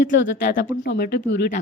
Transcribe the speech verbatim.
घेतलं होतं त्यात आपण टोमॅटो प्युरी टाकू.